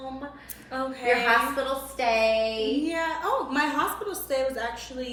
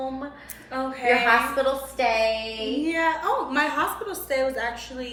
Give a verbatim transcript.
Okay. Your hospital stay. Yeah. Oh, my hospital stay was actually